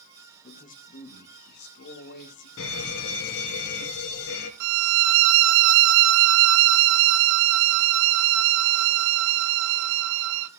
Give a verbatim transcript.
With this booty, you score away